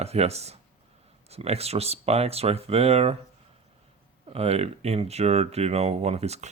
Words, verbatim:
he has some extra spikes right there. I injured, you know, one of his